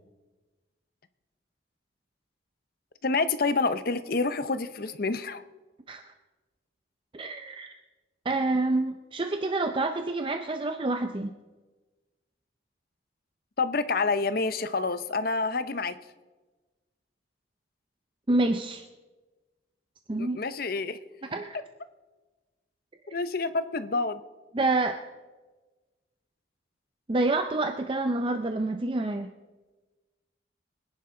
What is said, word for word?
سمعتي؟ طيب انا قلت لك ايه، روحي خدي فلوس منه. أم شوفي كده لو تعرفي تيجي معايا، مش عايزه اروح لوحدي. صبرك عليا، ماشي خلاص انا هاجي معاكي. ماشي. م- استني. ماشي ايه؟ ماشي ايه حرف الضاد؟ ده ضيعت وقت كده النهارده لما تيجي معايا.